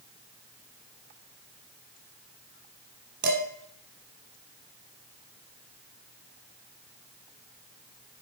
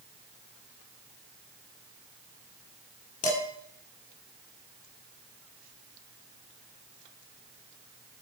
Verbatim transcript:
(no speech)